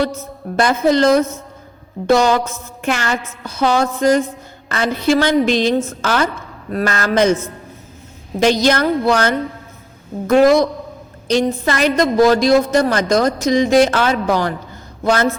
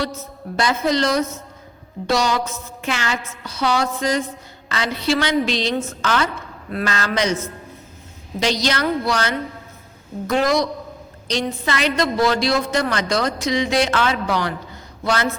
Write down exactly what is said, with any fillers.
goats, buffaloes, dogs, cats, horses, and human beings are mammals. The young one grow inside the body of the mother till they are born. Once